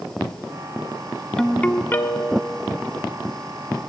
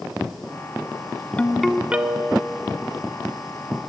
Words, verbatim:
(no speech)